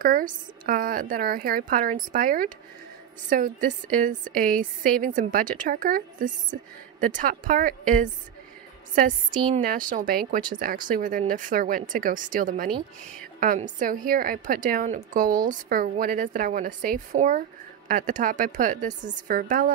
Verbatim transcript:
stickers uh, that are Harry Potter inspired. So this is a savings and budget tracker. This, the top part is says Steen National Bank, which is actually where the Niffler went to go steal the money. Um, so here I put down goals for what it is that I want to save for. At the top I put, this is for Bella.